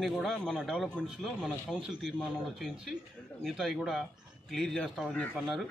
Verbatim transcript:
కూడా మన డెవలప్మెంట్స్లో మన కౌన్సిల్ తీర్మానంలో చేయించి మిగతాయి కూడా క్లియర్ చేస్తామని చెప్పి అన్నారు.